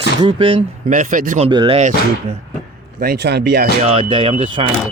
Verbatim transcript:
grouping. Matter of fact, this is gonna be the last grouping. Cause I ain't trying to be out here all day. I'm just trying to